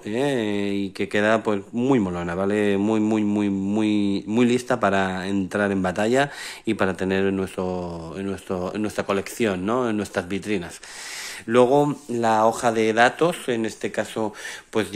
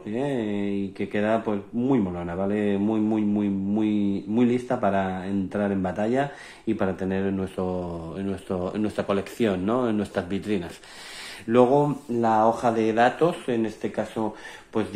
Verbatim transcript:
eh, y que queda pues muy molona, ¿vale? Muy, muy, muy, muy, muy lista para entrar en batalla y para tener en, nuestro, en, nuestro, en nuestra colección, ¿no? En nuestras vitrinas. Luego la hoja de datos, en este caso pues